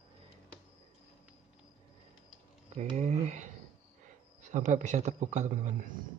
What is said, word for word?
Oke, sampai bisa terbuka teman-teman.